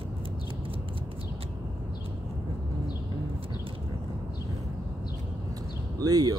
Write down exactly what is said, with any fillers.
Leo.